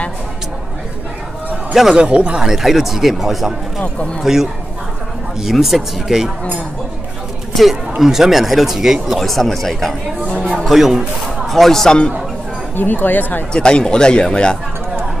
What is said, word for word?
因為佢好怕人哋睇到自己唔開心。哦，咁。佢要掩飾自己，嗯、即係唔想俾人睇到自己內心嘅世界。佢、嗯、用開心掩蓋一切。即係等於我都一樣嘅咋。